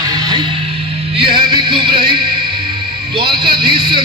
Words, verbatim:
भाई ये है भी खूब रही द्वारकाधीश से